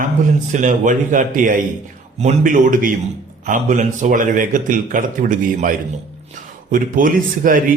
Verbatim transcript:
ആംബുലൻസിന് വഴികാട്ടിയായി മുൻപിൽ ഓടുകയും ആംബുലൻസ് വളരെ വേഗത്തിൽ കടത്തിവിടുകയുമായിരുന്നു. ഒരു പോലീസുകാരി